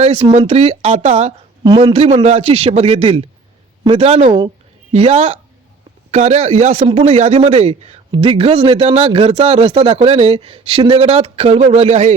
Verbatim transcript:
अठ्ठावीस मंत्री आता मंत्रिमंडळाची शपथ घेतील। मित्रांनो, या कार्य या संपूर्ण यादीमध्ये दिग्गज नेत्यांना घरचा रस्ता दाखवल्याने शिंदे गटात खळबळ उडाली आहे।